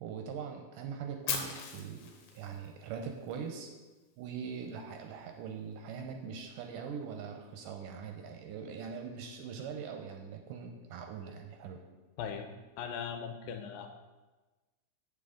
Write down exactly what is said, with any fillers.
وطبعًا أهم حاجة تكون ال يعني الراتب كويس والح الح والحياة هناك مش غالية أوي ولا رخيصة أوي عادي يعني يعني مش مش غالية أوي يعني تكون معقولة يعني حلوة. طيب، أنا ممكن